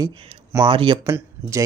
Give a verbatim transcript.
Mariyappan Jai